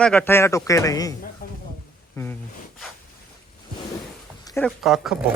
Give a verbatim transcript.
ਇਕੱਠੇ ਨਾ ਟੁੱਕੇ ਨਹੀਂ। ਹੂੰ ਇਹ ਕੱਖ